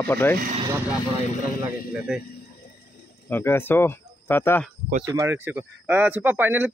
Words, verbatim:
Dapat interest lagi sih. Oke, so tata kosimarik sih. Ah, coba finally